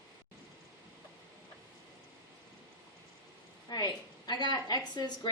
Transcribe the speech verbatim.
All right, I got X's greater